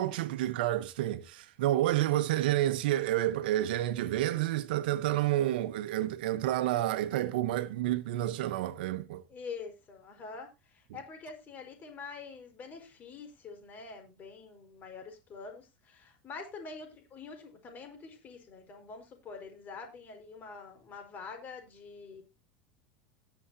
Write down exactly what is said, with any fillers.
tipo de cargos tem? Não, hoje você gerencia, é, é gerente de vendas e está tentando um, en- entrar na Itaipu Ma- Mi- Binacional. É, Isso, aham. É porque assim, ali tem mais benefícios, né? Bem maiores planos. Mas também, outro- em último, também é muito difícil, né? Então, vamos supor, eles abrem ali uma, uma vaga de